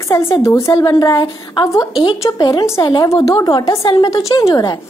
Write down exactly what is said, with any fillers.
Cell से दो cell बन रहा है। अब वो एक जो पेरेंट सेल है वो दो डॉटर सेल में तो चेंज हो रहा है,